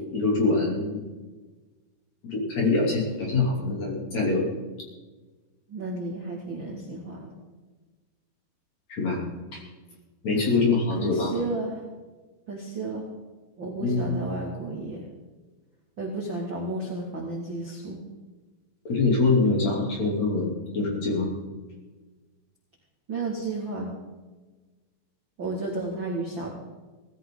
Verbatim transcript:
一周出文，看你表现，表现好可能再再留。那你还挺人性化的，是吧？没去过这么好的酒吧吗？可惜了，我不喜欢在外过夜，我也不喜欢找陌生的房间寄宿。可是你说你没有讲十月份的，有什么计划吗？没有计划，我就等它雨小。